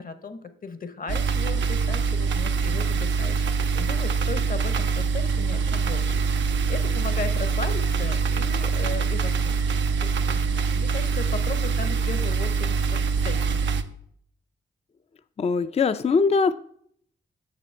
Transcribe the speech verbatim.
о том, как ты вдыхаешь воздух, да, через нос и выдыхаешь. И думаешь только об этом процессе, ни о чём больше. Это помогает расслабиться и, э, и заснуть. То есть, мне кажется, попробовать надо в первую очередь вот с этим. О, ясно. Ну да,